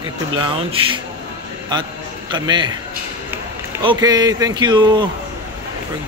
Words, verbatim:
Active Lounge at kami. Okay, thank you.